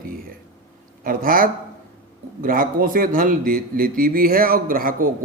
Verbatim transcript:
सकती है, अर्थात ग्राहकों से धन लेती भी है और ग्राहकों को